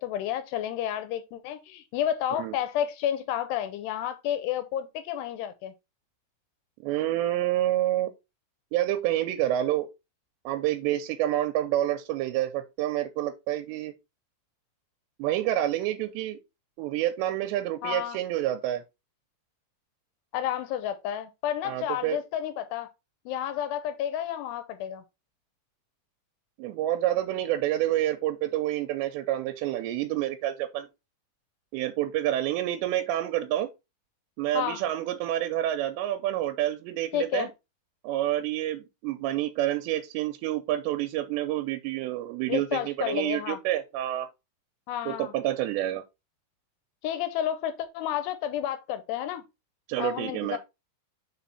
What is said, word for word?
तो बढ़िया, चलेंगे यार देखने। ये बताओ हम्म पैसा एक्सचेंज कहाँ कराएंगे, यहाँ के एयरपोर्ट पे कि वहीं जाके? हम्म, या देखो कहीं भी करा लो। आप एक बेसिक अमाउंट ऑफ डॉलर्स तो ले जा सकते हो, मेरे को लगता है कि वहीं करा लेंगे, क्योंकि वियतनाम में शायद रुपी हाँ, एक्सचेंज हो जाता है। आराम से हो जाता है, पर ना हाँ तो फिर चार्जेस का नहीं पता, यहाँ ज्यादा कटेगा या वहां कटेगा। नहीं, बहुत ज्यादा तो नहीं कटेगा। देखो एयरपोर्ट पे तो वही इंटरनेशनल ट्रांजैक्शन लगेगी, तो मेरे ख्याल से अपन एयरपोर्ट पे करा लेंगे। नहीं तो मैं एक काम करता हूँ, मैं अभी हाँ शाम को तुम्हारे घर आ जाता हूँ, अपन होटल्स भी देख ठीक लेते है। हैं। और ये मनी करेंसी एक्सचेंज के ऊपर थोड़ी सी अपने को वीडियो वीडियोस देखनी रिसर्च कर पड़ेंगी लेंगे यूट्यूब हाँ। पे। हाँ हाँ तो तब हाँ पता चल जाएगा। ठीक है, चलो फिर तो तुम आ जाओ तभी बात करते हैं ना। चलो और हम ठीक है, मैं इंतजार